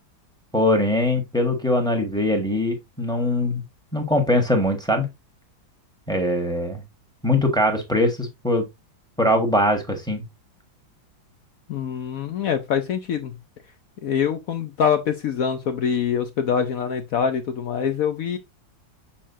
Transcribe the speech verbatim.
Porém, pelo que eu analisei ali, não, não compensa muito, sabe? Muito caro os preços por, por algo básico assim. Hum, é, faz sentido. Eu, quando estava pesquisando sobre hospedagem lá na Itália e tudo mais, eu vi